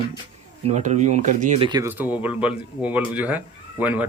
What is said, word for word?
Inverter भी on कर दिए। देखिए दोस्तों वो बल्ब वो बल्ब जो है वो इन्वर्टर